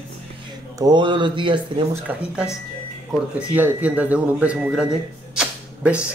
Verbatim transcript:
Todos los días tenemos cajitas, cortesía de Tiendas de Uno. Un beso muy grande. ¿Ves?